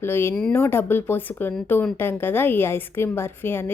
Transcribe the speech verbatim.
లో ఎన్నో డబ్బులు పోసుకుంటూ ఉంటాం కదా ఈ ఐస్ క్రీమ్ బర్ఫీ అనేది